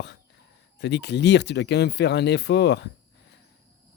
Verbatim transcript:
Ça dit que lire, tu dois quand même faire un effort.